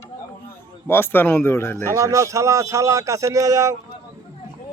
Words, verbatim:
বস্তার মধ্যে উঠাইলে ছালা নাও, ছালা ছালা কাছে নিয়ে যাও।